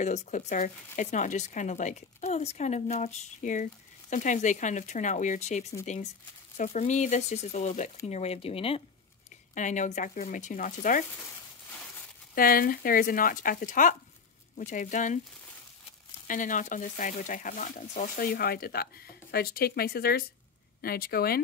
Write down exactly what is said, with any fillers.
those clips are. It's not just kind of like, oh, this kind of notch here. Sometimes they kind of turn out weird shapes and things. So for me, this just is a little bit cleaner way of doing it. And I know exactly where my two notches are. Then there is a notch at the top, which I've done, and a notch on this side, which I have not done. So I'll show you how I did that. So I just take my scissors and I just go in